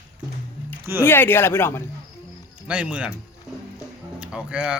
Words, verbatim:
มีไอเดียอะไรพี่น้องมันในมือนั่นเอาแค่